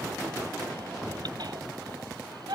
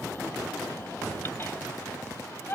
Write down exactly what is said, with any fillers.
(no speech)